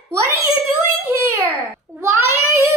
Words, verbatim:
What are you doing here? Why are you